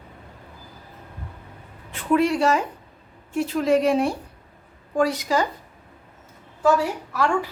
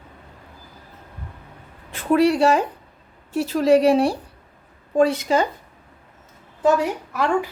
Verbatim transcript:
ছুরির গায়ে কিছু লেগে নেই, পরিষ্কার। তবে আরও